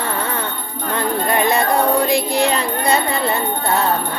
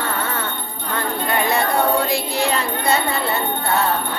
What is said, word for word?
మంగళ గౌరికి అంగనలంతా